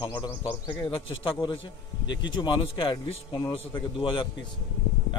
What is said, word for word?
সংগঠনের তরফ থেকে এরা চেষ্টা করেছে যে কিছু মানুষকে অ্যাটলিস্ট পনেরোশো থেকে দু হাজার পিস